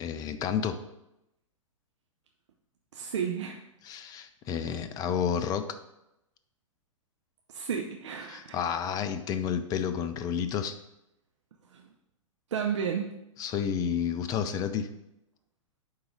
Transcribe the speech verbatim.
Eh, canto, Sí, eh, hago rock. sí, Ay, tengo el pelo con rulitos. también. Soy Gustavo Cerati.